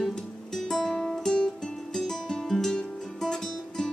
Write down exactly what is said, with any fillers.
(no speech)